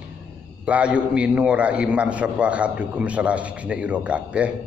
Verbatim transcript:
La yu'minu ora iman sapa hadukum salah sijine ira kabeh